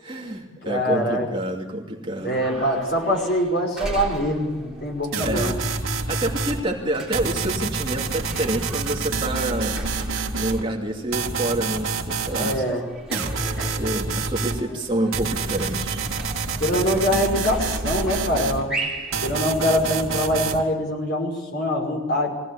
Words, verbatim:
É complicado, é complicado. É, só pra ser igual é só lá mesmo, não tem boca é. não. Até porque até, até o seu sentimento é diferente quando você tá num lugar desse fora, né? Fora, é. A sua percepção é um pouco diferente. Pelo menos a realização, né, cara? Pelo menos o cara tá indo pra lá e tá realizando já um sonho, uma vontade.